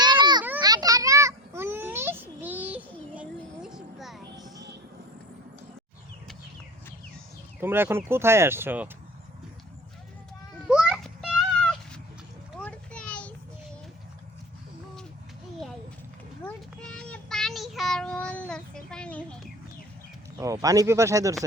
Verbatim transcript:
আঠারো উনিশ বিশ একুশ বাইশ। তোমরা এখন কোথায় আসছো? ও পানি পিপাসায় ধরছে।